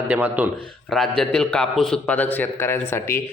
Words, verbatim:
माध्यमातून राज्यातील कापूस उत्पादक शेतकऱ्यांसाठी